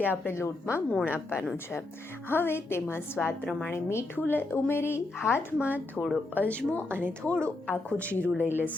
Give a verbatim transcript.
આપણે લોટમાં મોણ આપવાનું છે. હવે તેમાં સ્વાદ પ્રમાણે મીઠું ઉમેરી હાથમાં થોડો અજમો અને થોડું આખું જીરું લઈ લેશું.